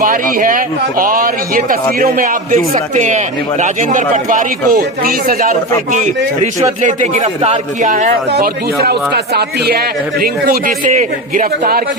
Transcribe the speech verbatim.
पटवारी है और ये तस्वीरों में आप देख सकते हैं राजेंद्र पटवारी को तीस हजार रुपए की रिश्वत लेते गिरफ्तार किया है और दूसरा उसका साथी है रिंकू जिसे गिरफ्तार